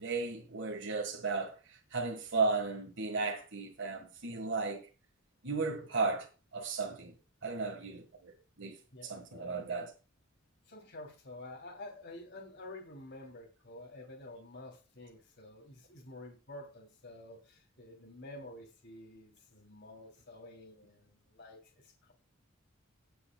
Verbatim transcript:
They were just about having fun and being active and feel like you were part of something. I don't know if you ever live Yeah. something about that. Some sure. So I I I, I I really remember how even our most things so is is more important. So the, the memories is more so in like